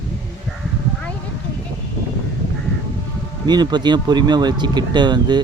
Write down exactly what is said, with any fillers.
மீன் பார்த்திங்கன்னா பொறுமையாக வச்சு கிட்ட வந்து